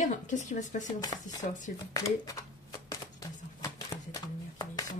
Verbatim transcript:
Qu'est-ce qui va se passer dans cette histoire, s'il vous plaît? Cette lumière qui